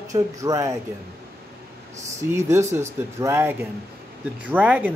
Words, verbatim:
A dragon. See, this is the dragon. The dragon